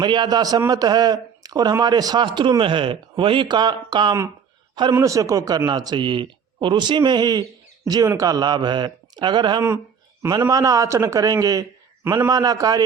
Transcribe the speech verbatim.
मर्यादा सम्मत है और हमारे शास्त्रों में है, वही का काम हर मनुष्य को करना चाहिए और उसी में ही जीवन का लाभ है। अगर हम मनमाना आचरण करेंगे, मनमाना कार्य